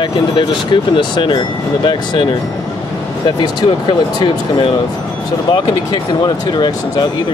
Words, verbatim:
Back into, there's a scoop in the center, in the back center, that these two acrylic tubes come out of. So the ball can be kicked in one of two directions, out either